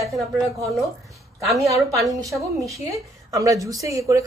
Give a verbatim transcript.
দেখেন আপনারা ঘন, আমি আরও পানি মিশাবো, মিশিয়ে আমরা জুসে ইয়ে করে